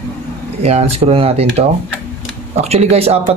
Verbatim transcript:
Yan, screw na natin to. Actually guys, apat